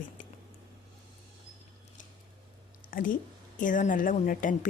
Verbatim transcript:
అది ఏదో నల్లగా ఉన్నట్టు అనిపి